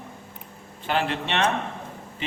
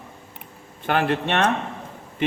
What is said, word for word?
Selanjutnya